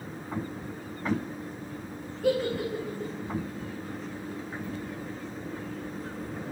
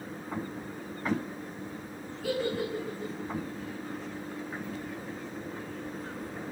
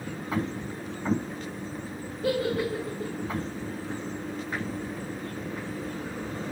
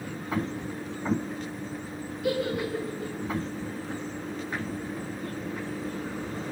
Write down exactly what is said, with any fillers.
(no speech)